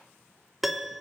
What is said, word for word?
(no speech)